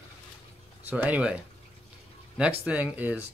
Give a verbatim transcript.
So anyway, next thing is